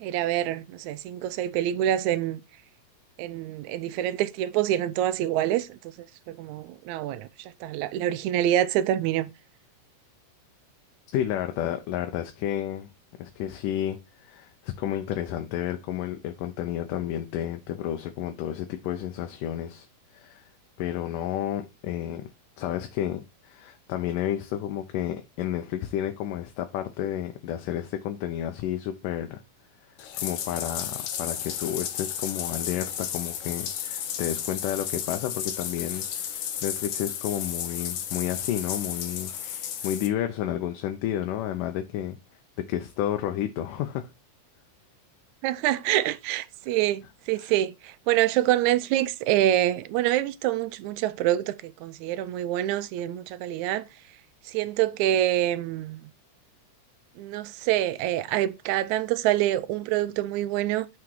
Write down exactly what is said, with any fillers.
era ver, no sé, cinco o seis películas en, en, en diferentes tiempos y eran todas iguales. Entonces fue como, no, bueno, ya está, la, la originalidad se terminó. Sí, la verdad, la verdad es que es que sí, es como interesante ver cómo el, el contenido también te, te produce como todo ese tipo de sensaciones. Pero no, eh, sabes que también he visto como que en Netflix tiene como esta parte de, de hacer este contenido así súper como para, para que tú estés como alerta, como que te des cuenta de lo que pasa, porque también Netflix es como muy, muy así, ¿no? Muy, muy diverso en algún sentido, ¿no? Además de que, de que es todo rojito. Sí, sí, sí. Bueno, yo con Netflix, eh, bueno, he visto much- muchos productos que considero muy buenos y de mucha calidad. Siento que, mm, no sé, eh, hay- cada tanto sale un producto muy bueno